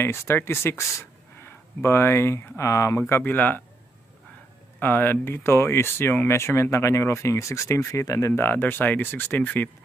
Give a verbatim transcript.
is thirty-six by uh, magkabila. Uh, dito is yung measurement ng kanyang roofing is sixteen feet, and then the other side is sixteen feet.